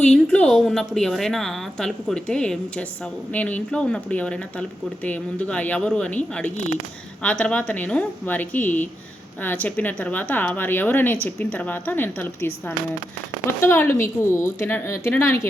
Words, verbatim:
ఇంట్లో ఉన్నప్పుడు ఎవరైనా తలుపు కొడితే ఏం చేస్తావు? నేను ఇంట్లో ఉన్నప్పుడు ఎవరైనా తలుపు కొడితే ముందుగా ఎవరు అని అడిగి ఆ తర్వాత నేను వారికి చెప్పిన తర్వాత వారు ఎవరనే చెప్పిన తర్వాత నేను తలుపు తీస్తాను. కొత్త వాళ్ళు మీకు తిన తినడానికి